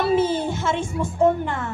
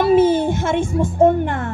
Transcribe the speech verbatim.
Kami Harismus Onna